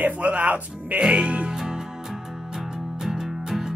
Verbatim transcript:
live without me.